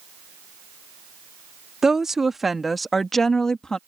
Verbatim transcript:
Those who offend us are generally punished